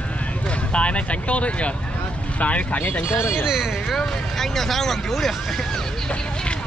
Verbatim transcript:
Tài này tránh tốt đấy nhỉ? Tài Khánh này tránh tốt đấy nhỉ? Anh làm sao bằng chú được?